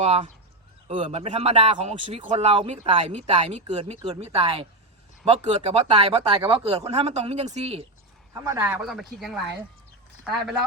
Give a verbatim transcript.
ว่าเออมันเป็นธรรมดาของชีวิตคนเรามิตายมิตายมิเกิดมิเกิดมิตายบ่เกิดกับบ่ตายบ่ตายกับบ่เกิดคนถ้ามันต้องมีจังซี่ธรรมดาบ่ต้องไปคิดอย่างไรตายไปแล้ว